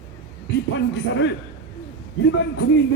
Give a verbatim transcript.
비판 기사를 일반 국민들